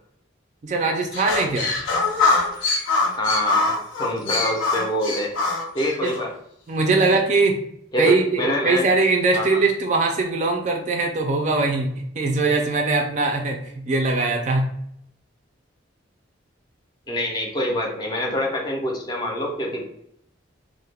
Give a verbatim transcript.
अच्छा राजस्थान है क्या? हाँ उस पे वो एक मुझे लगा कि कई कई सारे इंडस्ट्रियलिस्ट वहां से बिलोंग करते हैं तो होगा वहीं, इस वजह से मैंने अपना ये लगाया था। नहीं नहीं कोई बात नहीं, मैंने थोड़ा कठिन पूछ लिया मान लो, क्योंकि